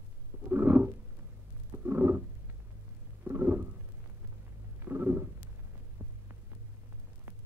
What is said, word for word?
(no speech)